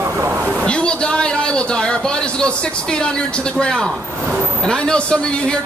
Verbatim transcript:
You will die and I will die. Our bodies will go six feet under into the ground. And I know some of you here